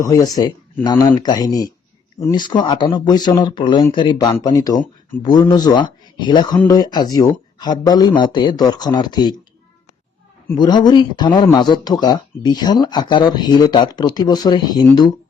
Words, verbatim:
হৈ আছে নানান কাহিনী। উনৈছশ আটানব্বৈ চনৰ প্ৰলয়ংকাৰী বানপানীতো বুৰ নোযোৱা শিলাখণ্ডই আজিও হাতবালি মাতে দৰ্শনাৰ্থীক। বুঢ়াবুঢ়ী থানাৰ মাজত থকা বিশাল আকাৰৰ শিল এটাত প্ৰতি বছৰে হিন্দু